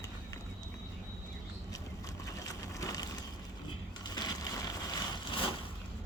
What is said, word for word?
(no speech)